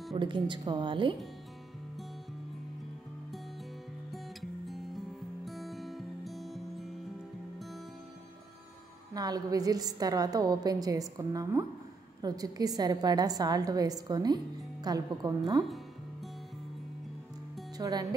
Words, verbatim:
ఉడికించుకోవాలి. నాలుగు విజిల్స్ తర్వాత ఓపెన్ చేసుకున్నాము. రుచికి సరిపడా సాల్ట్ వేసుకొని కలుపుకుందాం. చూడండి